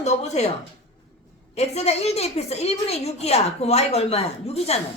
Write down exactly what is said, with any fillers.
넣어보세요. x가 일 대입했어. 일분의 육이야. 그럼 y가 얼마야? 육이잖아.